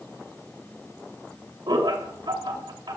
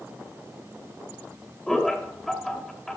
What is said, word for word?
(no speech)